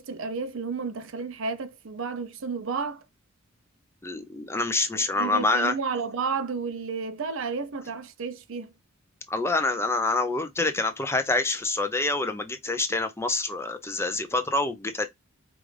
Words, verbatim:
الارياف اللي هم مدخلين حياتك في بعض ويحسدوا بعض انا مش مش انا معايا. وبيتكلموا على بعض، واللي بتاع الارياف ما تعرفش تعيش فيها. والله انا انا انا قلت لك انا طول حياتي عايش في السعوديه، ولما جيت عشت هنا في مصر في الزقازيق فتره، وجيت